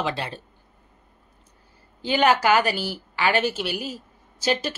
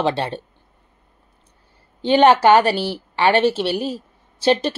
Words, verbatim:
పడ్డాడు. ఇలా కాదని అడవికి వెళ్ళి చెట్టుకి